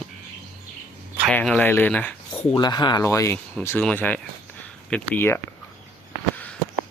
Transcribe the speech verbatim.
แพงอะไรเลยนะคู่ละห้าร้อยเองผมซื้อมาใช้เป็นปีอะ